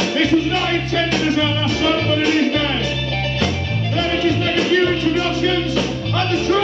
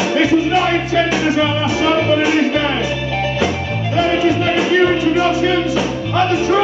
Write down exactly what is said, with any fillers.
This was not intended as our last song, but it is now. Let me just make a few introductions at the